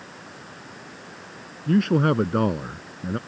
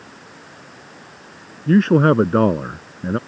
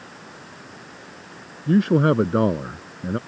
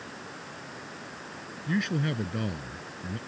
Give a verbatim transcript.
You shall have a dollar, and